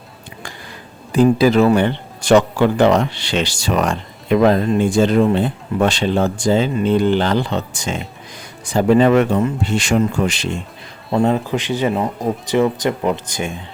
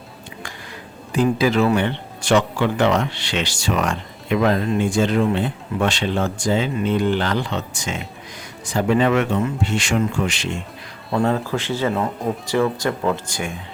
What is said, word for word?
তিনটে রুমের চক্কর দেওয়া শেষ ছোঁয়ার, এবার নিজের রুমে বসে লজ্জায় নীল লাল হচ্ছে। সাবিনা বেগম ভীষণ খুশি, ওনার খুশি যেন উপচে উপচে পড়ছে।